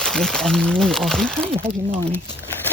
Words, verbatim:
เด็ดอันนี้ออกหลายหลายพี่น้องนี่